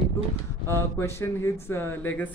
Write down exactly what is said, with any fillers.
to uh, question his uh, legacy.